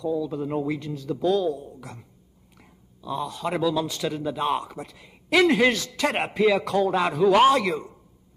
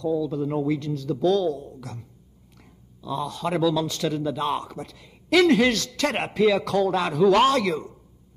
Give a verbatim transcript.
called by the Norwegians the Borg. A horrible monster in the dark, but in his terror Peer called out, "Who are you?"